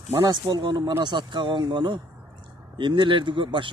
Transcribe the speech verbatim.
Манас болгону, Манас атка конгону эмнелерди баш